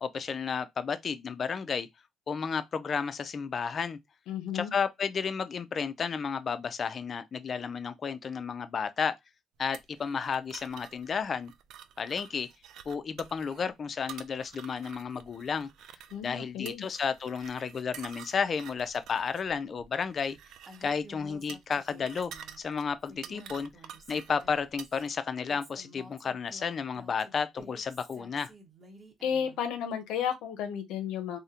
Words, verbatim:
opisyal na pabatid ng barangay o mga programa sa simbahan. Mhm. Tsaka pwede rin mag-imprenta ng mga babasahin na naglalaman ng kwento ng mga bata at ipamahagi sa mga tindahan, palengke, o iba pang lugar kung saan madalas dumaan ng mga magulang. Hmm, Dahil okey. dito sa tulong ng regular na mensahe mula sa paaralan o barangay, kahit yung hindi kakadalo sa mga pagtitipon, na ipaparating pa rin sa kanila ang positibong karanasan ng mga bata tungkol sa bakuna. Eh, paano naman kaya kung gamitin yung mga